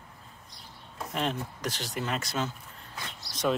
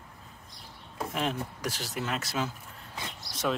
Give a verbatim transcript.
And this is the maximum. So